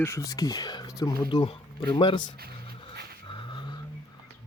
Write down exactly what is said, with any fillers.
Тишівський в цьому году примерз.